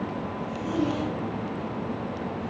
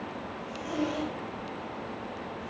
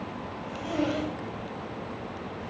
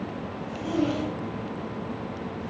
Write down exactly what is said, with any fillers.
(no speech)